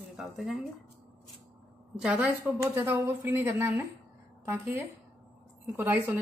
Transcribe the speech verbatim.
निकालते जाएंगे। ज़्यादा इसको बहुत ज़्यादा ओवर फ्री नहीं करना है हमने, ताकि ये इनको राइस होने